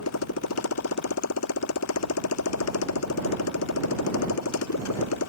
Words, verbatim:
(no speech)